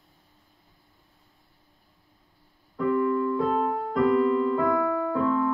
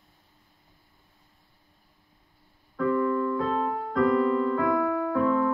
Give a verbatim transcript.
(no speech)